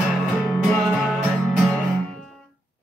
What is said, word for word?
(no speech)